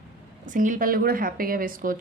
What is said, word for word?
Single పళ్ళు కూడా హ్యాపీగా వేసుకోవచ్చు.